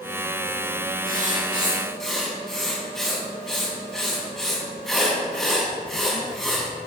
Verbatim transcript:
(no speech)